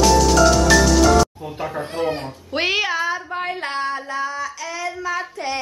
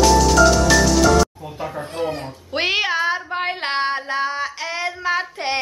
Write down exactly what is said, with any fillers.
We are my Lala and my